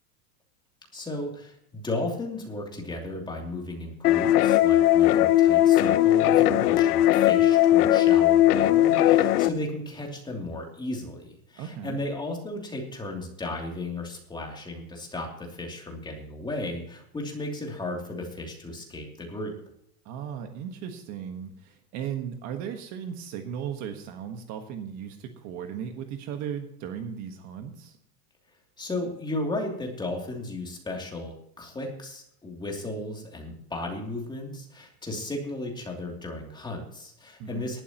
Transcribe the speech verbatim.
So, dolphins work together by moving in groups, like making tight circles or pushing fish toward shallow water so they can catch them more easily. And Okay. they also take turns diving or splashing to stop the fish from getting away, which makes it hard for the fish to escape the group. Ah, interesting. And are there certain signals or sounds dolphins use to coordinate with each other during these hunts? So you're right that dolphins use special clicks, whistles, and body movements to signal each other during hunts. And Hmm. this